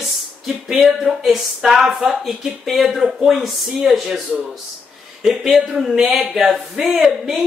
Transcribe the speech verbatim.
que Pedro estava e que Pedro conhecia Jesus. E Pedro nega veementemente